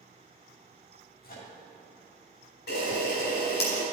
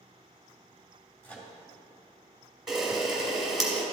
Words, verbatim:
(no speech)